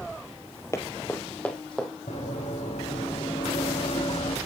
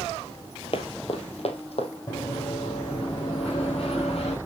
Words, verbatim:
(no speech)